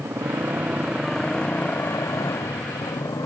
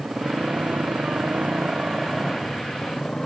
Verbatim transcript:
(no speech)